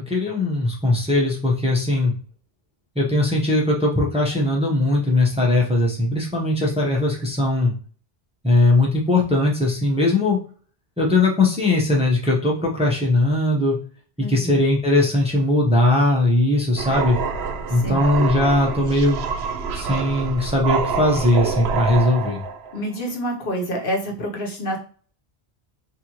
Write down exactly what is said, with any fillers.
Eu queria uns conselhos, porque assim, eu tenho sentido que eu estou procrastinando muito minhas tarefas, assim, principalmente as tarefas que são é, muito importantes, assim, mesmo eu tendo a consciência, né, de que eu estou procrastinando e que Uhum. seria interessante mudar isso, sabe? Sim. Então já estou meio sem saber o que fazer, assim, para resolver. Me diz uma coisa, essa procrastina